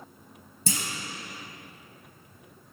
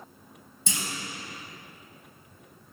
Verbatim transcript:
(no speech)